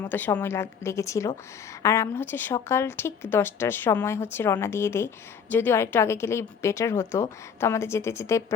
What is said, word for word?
মতো সময় লেগেছিল। আর আমরা হচ্ছে সকাল ঠিক দশটার সময় হচ্ছে রওনা দিয়ে দেই, যদিও আরেকটু আগে গেলেই বেটার হতো। তো আমাদের যেতে যেতে